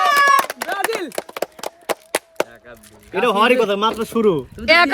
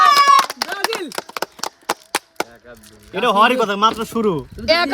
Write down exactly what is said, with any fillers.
Brazil. এটা হওয়ারই কথা, মাত্র শুরু।